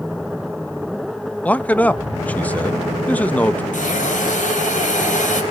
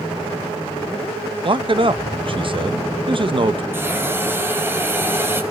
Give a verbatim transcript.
"Lock it up," she said. "This is no